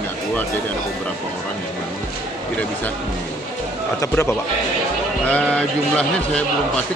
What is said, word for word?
nggak kuat, jadi ada beberapa orang yang memang tidak bisa menunggu. Atap berapa, Pak? Uh, jumlahnya saya belum pasti.